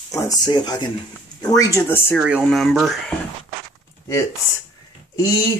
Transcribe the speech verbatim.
let's see if I can read you the serial number. It's E